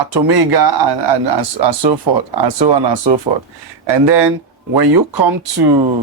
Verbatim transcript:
at Omega, and, and, and, and so forth, and so on and so forth. And then when you come to